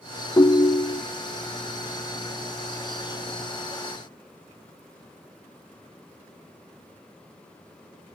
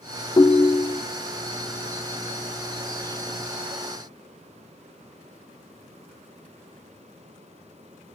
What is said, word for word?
(no speech)